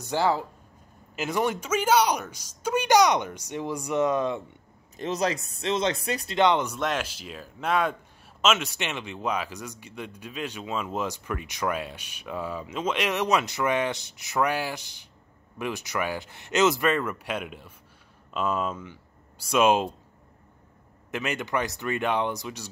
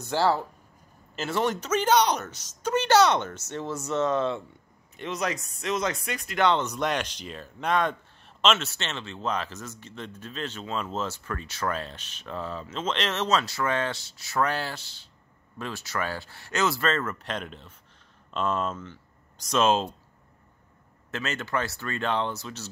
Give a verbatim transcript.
was out, and it's only three dollars. Three dollars. It was uh, it was like it was like sixty dollars last year. Now, understandably why, because this the, the Division One was pretty trash. Um, it, it, it wasn't trash, trash, but it was trash. It was very repetitive. Um, so they made the price three dollars, which is